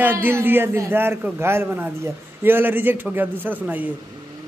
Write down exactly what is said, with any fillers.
दिल दिया दिलदार को घायल बना दिया। ये वाला रिजेक्ट हो गया, दूसरा सुनाइए।